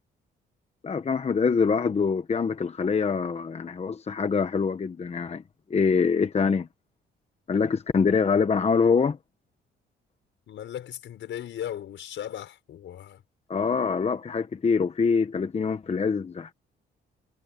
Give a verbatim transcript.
لا، افلام احمد عز لوحده في عندك الخليه، يعني بص حاجه حلوه جدا يعني. ايه, إيه تاني؟ قال لك اسكندريه غالبا عمله هو. ملاك اسكندرية والشبح و... اه لا، في حاجات كتير، وفي ثلاثين يوم في العز.